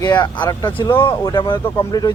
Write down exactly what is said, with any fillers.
আরেকটা ছিল ওইটার মধ্যে তো কমপ্লিট